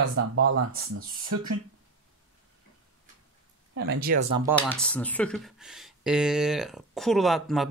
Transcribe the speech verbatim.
Cihazdan bağlantısını sökün. Hemen cihazdan bağlantısını söküp e, kurulatma